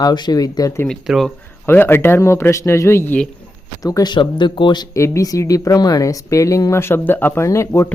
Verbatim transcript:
આવશે વિદ્યાર્થી મિત્રો। હવે અઢારમો પ્રશ્ન જોઈએ તો કે શબ્દકોશ એબીસીડી પ્રમાણે સ્પેલિંગમાં શબ્દ આપણને ગોઠવ